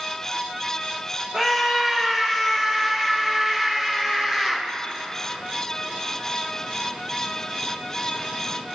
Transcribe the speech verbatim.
(no speech)